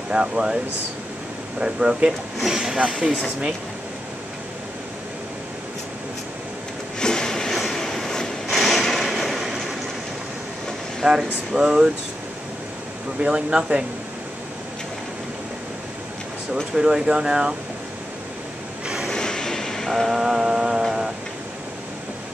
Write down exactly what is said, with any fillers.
that was, but I broke it, and that pleases me. That explodes, revealing nothing. So which way do I go now? Uh...